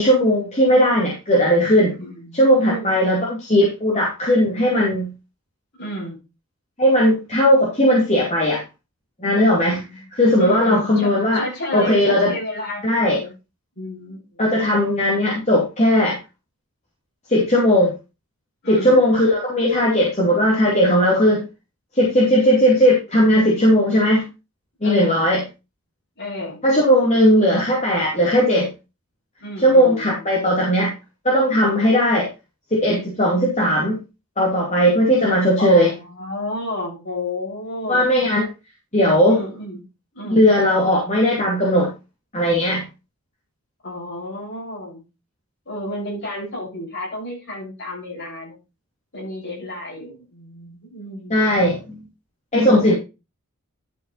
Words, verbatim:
ชั่วโมงที่ไม่ได้เนี่ยเกิดอะไรขึ้นชั่วโมงถัดไปเราต้องคีปโปรดักต์ขึ้นให้มันอืมให้มันเท่ากับที่มันเสียไปอ่ะนะนึกออกไหมคือสมมติว่าเราคำนวณว่าโอเคเราจะได้เราจะทำงานเนี้ยจบแค่สิบชั่วโมงสิบชั่วโมงคือเราต้องมี target สมมติว่า target ของเราคือสิบ สิบ สิบ สิบ สิบ สิบทำงานสิบชั่วโมงใช่ไหมมีหนึ่งร้อยถ้าชั่วโมงหนึ่งเหลือแค่แปดเหลือแค่เจ็ดชั่วโมงถัดไปต่อจากเนี้ยก็ต้องทำให้ได้สิบเอ็ด สิบสอง สิบสามต่อต่อไปเพื่อที่จะมาชดเชยว่าไม่งั้นเดี๋ยวเรือเราออกไม่ได้ตามกำหนดอะไรเงี้ยอ๋อเออมันเป็นการส่งสินค้าต้องให้ทันตามเวลามันมีเดดไลน์อยู่ใช่ไอ้ส่งสิน